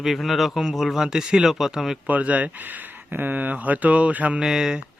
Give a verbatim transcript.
বিভিন্ন রকম ভুলভ্রান্তি ছিল প্রাথমিক পর্যায়ে, হয়তো সামনে